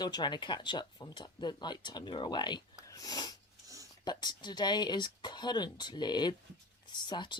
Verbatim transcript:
still trying to catch up from t the like time we were away. But today is currently Saturday.